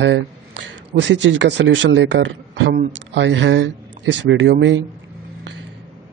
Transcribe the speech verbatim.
है, उसी चीज़ का सल्यूशन लेकर हम आए हैं इस वीडियो में।